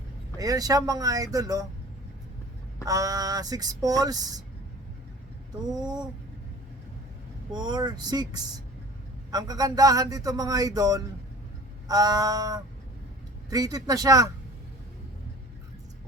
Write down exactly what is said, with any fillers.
Ayan siya mga idol, oh. Uh, six poles, two, four, six. Ang kagandahan dito mga idol, uh, three teeth na siya.